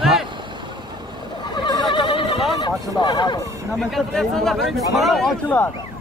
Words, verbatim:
Açılı abi. Açılı abi.